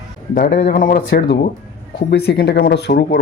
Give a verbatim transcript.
দাড়িটাকে যখন আমরা ছেড়ে দেবো, খুব বেশি এখান থেকে আমরা সরু করব